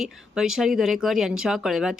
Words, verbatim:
वैशाली दरेकर यांच्या कळव्यात